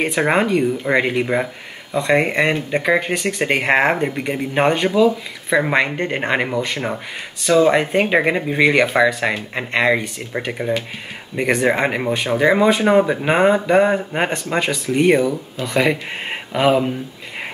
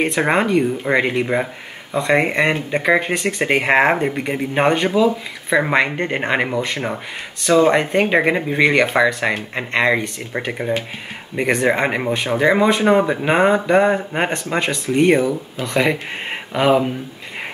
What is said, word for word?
It's around you already, Libra. Okay, and the characteristics that they have, they're going to be knowledgeable, fair-minded, and unemotional. So I think they're going to be really a fire sign, an Aries in particular, because they're unemotional. They're emotional, but not the, not as much as Leo. Okay, um,